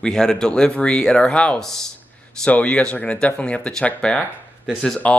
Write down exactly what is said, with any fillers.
we had a delivery at our house. So you guys are gonna definitely have to check back. This is all